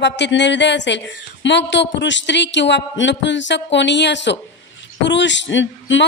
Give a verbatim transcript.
बाबतीत निर्दय असेल, मग तो पुरुष, स्त्री किंवा नपुंसक कोणीही असो, पुरुष मग